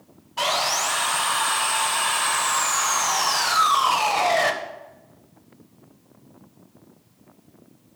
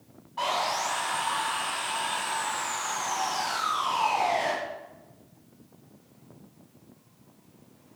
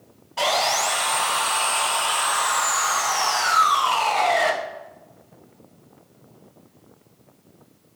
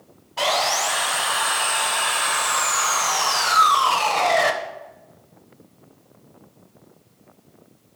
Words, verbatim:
(no speech)